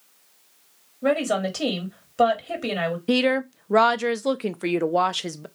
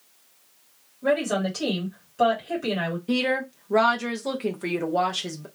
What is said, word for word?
Reddy's on the team, but Hippie and I will... Peter, Roger is looking for you to wash his...